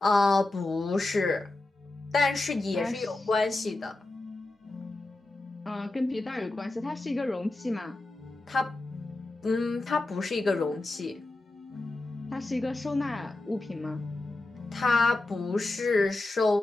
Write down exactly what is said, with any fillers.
啊，不是，但是也是有关系的。嗯、呃，跟皮蛋有关系。它是一个容器吗？它，嗯，它不是一个容器。它是一个收纳物品吗？它不是收